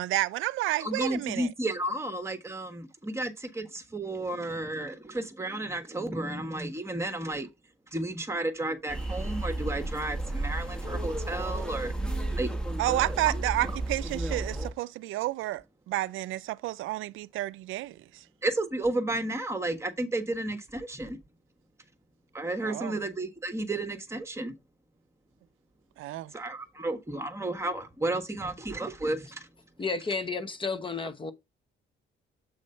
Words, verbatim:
on that one. I'm like, wait a minute. D C at all. Like, um, we got tickets for Chris Brown in October, and I'm like, even then, I'm like, do we try to drive back home, or do I drive to Maryland for a hotel, or like? Oh, I thought the occupation shit is supposed to be over by then. It's supposed to only be thirty days. It's supposed to be over by now. Like, I think they did an extension. I had heard oh. something like, they, like he did an extension. Oh. So I don't know. I don't know how. What else he gonna keep up with? Yeah, Candy, I'm still gonna.